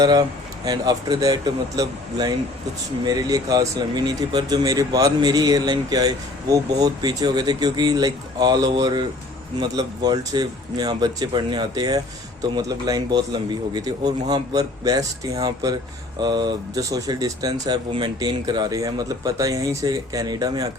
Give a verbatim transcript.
And after that मतलब line कुछ मेरे लिए खास लंबी नहीं थी, पर जो मेरे बाद मेरी एयरलाइन के आए वो बहुत पीछे हो गए थे, क्योंकि लाइक ऑल ओवर मतलब वर्ल्ड से यहाँ बच्चे पढ़ने आते हैं, तो मतलब लाइन बहुत लंबी हो गई थी। और वहाँ पर बेस्ट यहाँ पर जो सोशल डिस्टेंस है वो मेंटेन करा रहे हैं, मतलब पता यहीं से कनाडा में आकर